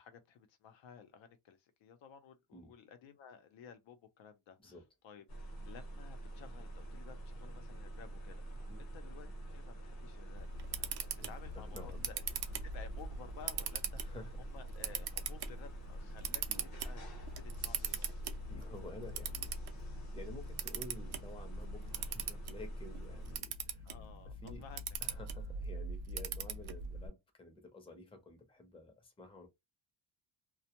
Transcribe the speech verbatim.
حاجة بتحبّي تسمعها الأغاني الكلاسيكية طبعًا وال إمم. والقديمة اللي هي الPop والكلام ده. بالضبط. طيب لمّا بتشغّل أنت قُلت لي بقى بتشغّلي مثلًا الراب وكده، إمم. أنت دلوقتي قُلت لي ما بتحبّيش الراب، بتتعامل مع الموضوع ده بتبقى مُجبَر بقى والّا أنت هم آآ حُبّهم للراب خلّاك تبقى تبتدي تسمعه دلوقتي؟ هو أنا يعني يعني ممكن تقول نوعًا ما مُجبَر لكن يعني آه، غصب في عنّك بقى. يعني في أنواع من الراب كانت بتبقى ظريفة كنت باحب أسمعها وأنا